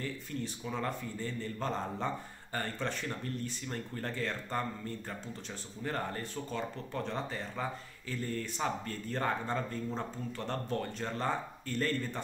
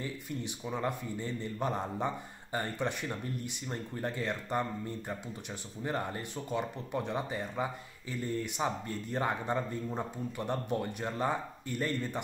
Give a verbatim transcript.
e finiscono alla fine nel Valhalla, eh, in quella scena bellissima in cui la Gerta, mentre appunto c'è il suo funerale, il suo corpo poggia la terra e le sabbie di Ragnar vengono appunto ad avvolgerla e lei diventa